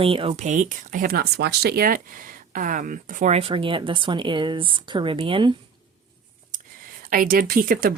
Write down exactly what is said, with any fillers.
Opaque. I have not swatched it yet. Um, before I forget, this one is Caribbean. I did peek at the